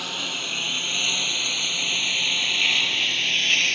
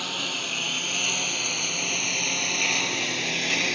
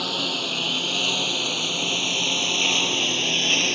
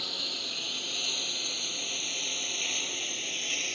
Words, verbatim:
(no speech)